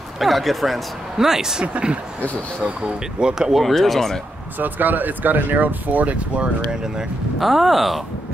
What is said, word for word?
I got good friends. Nice. This is so cool. What what rear's on it? So it's got a it's got a narrowed Ford Explorer end in there. Oh.